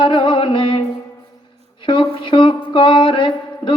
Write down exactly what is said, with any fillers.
কারণে সুখ সুখ করে